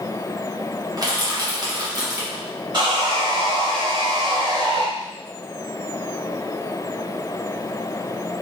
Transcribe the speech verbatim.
(no speech)